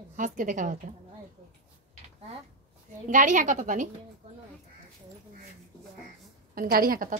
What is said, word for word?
हंस के देखा था गाड़ी हाँ कत तनी गाड़ी हाँ कत